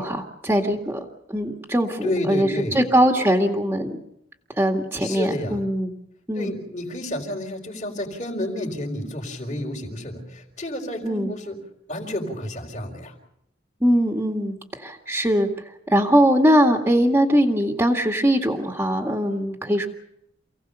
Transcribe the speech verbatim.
哈，在这个，嗯，政府，对而且是最对对。高权力部门的前面，是的呀。嗯，嗯。对，你可以想象一下，就像在天安门面前你做示威游行似的，这个在中国嗯。是完全不可想象的呀。嗯嗯，是。然后那诶，那对你当时是一种哈，嗯，可以说